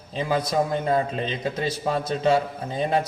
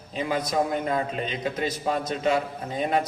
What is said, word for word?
એમાં છ મહિના એટલે એકત્રીસ પાંચ અઢાર અને એના